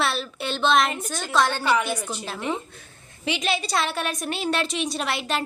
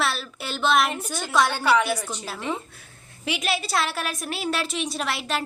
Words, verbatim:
Elbow hands collar neck తీసుకుంటాము. వీటిలో అయితే చాలా కలర్స్ ఉన్నాయి. ఇందాక చూపించిన వైట్ దాంట్లో